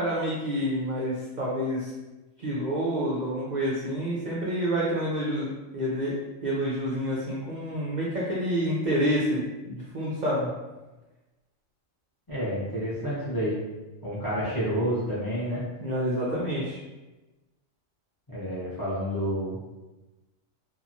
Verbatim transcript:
cara meio que mais, talvez, estiloso, alguma coisa assim, sempre vai ter um elogio, ele- elogiozinho assim, com meio que aquele interesse de fundo, sabe? É, interessante isso daí. Um cara cheiroso também, né? É, exatamente. É, falando